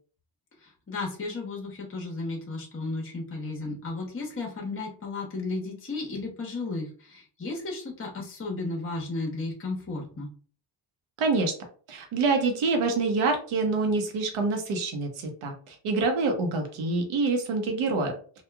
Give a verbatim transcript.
Да, свежий воздух я тоже заметила, что он очень полезен. А вот если оформлять палаты для детей или пожилых, есть ли что-то особенно важное для их комфорта? Конечно. Для детей важны яркие, но не слишком насыщенные цвета, игровые уголки и рисунки героев.